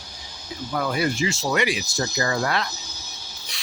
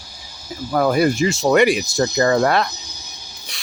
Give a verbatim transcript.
Well, his useful idiots took care of that.